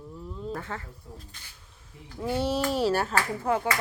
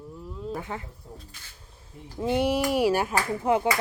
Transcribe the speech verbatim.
นะคะนี่นะคะคุณพ่อก็